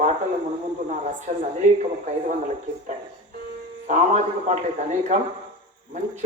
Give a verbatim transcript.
పాటలు మున్ముందు నా లక్ష్యాలు అనేకం ఒక ఐదు వందల కీర్తనలు సామాజిక పాటలు అయితే అనేకం మంచి